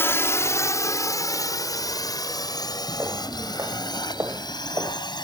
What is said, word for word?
(no speech)